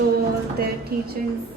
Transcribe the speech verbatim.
So their teachings